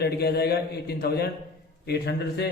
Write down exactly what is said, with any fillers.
add किया जाएगा अठारह हज़ार आठ सौ से